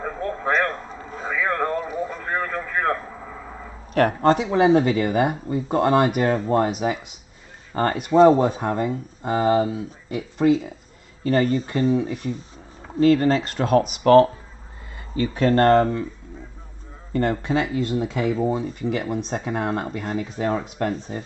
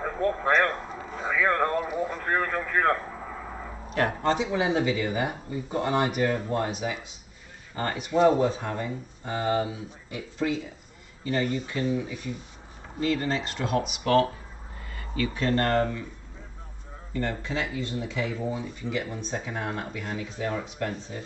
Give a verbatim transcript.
Yeah, I think we'll end the video there. We've got an idea of Wires X. Uh, it's well worth having. Um, it free, you know, you can, if you need an extra hotspot, you can, um, you know, connect using the cable, and if you can get one second hand, that'll be handy because they are expensive.